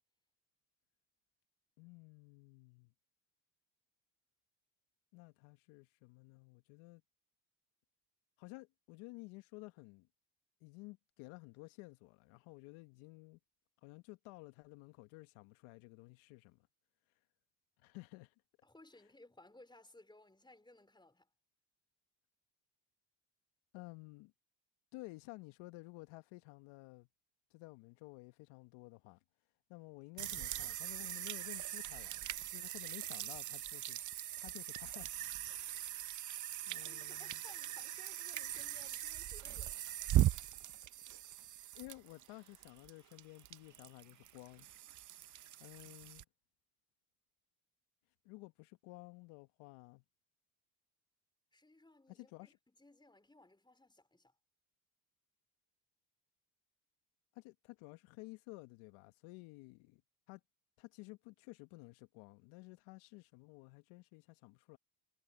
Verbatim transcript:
嗯，那它是什么呢？我觉得好像，我觉得你已经说的很，已经给了很多线索了。然后我觉得已经好像就到了他的门口，就是想不出来这个东西是什么。或许你可以环顾一下四周，你现在一定能看到它。嗯，对，像你说的，如果它非常的就在我们周围非常多的话，那么我应该是能看到。但是为什么没有认出它来？就是或者没想到它就是它就是它。你赶快看一看，现在就在你身边，你今天绝对有。因为我当时想到这个身边第一个想法就是光。嗯，如果不是光的话，实际上你已经非而且主要是，常接近了，你可以往这个方向想一想。而且它主要是黑色的，对吧？所以它它其实不确实不能是光，但是它是什么，我还真是一下想不出来。